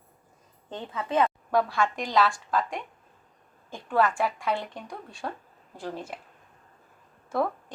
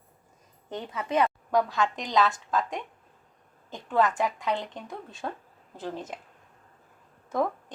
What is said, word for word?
এইভাবে বা ভাতের লাস্ট পাতে একটু আচার থাকলে কিন্তু ভীষণ জমে যায়। তো